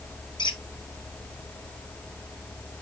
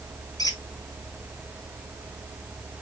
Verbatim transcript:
(no speech)